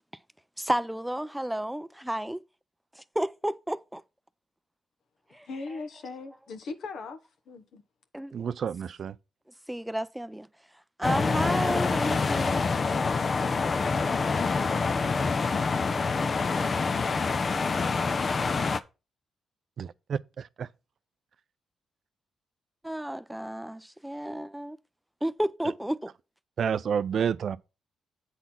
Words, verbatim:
Saludo, hello, hi. Hey, Miss Shay. Did she cut off? What's up, Miss Shay? Sí, gracias a Dios. Um, hi, Lucy. Oh gosh, yeah. Past our bedtime.